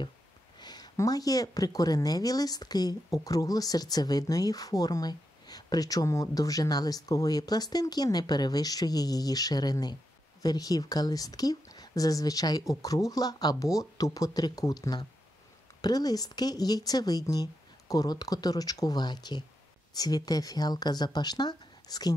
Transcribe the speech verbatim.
Має прикореневі листки округло-серцевидної форми, причому довжина листкової пластинки не перевищує її ширини. Верхівка листків зазвичай округла або тупо-трикутна. Прилистки яйцевидні, коротко-торочкуваті. Цвіте фіалка запашна з кінця